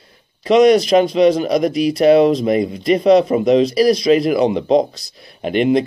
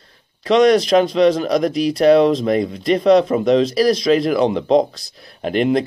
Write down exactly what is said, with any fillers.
Colours, transfers and other details may differ from those illustrated on the box and in the